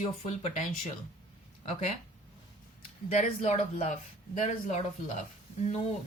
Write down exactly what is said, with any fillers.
your full potential. Okay, there is a lot of love, there is a lot of love. No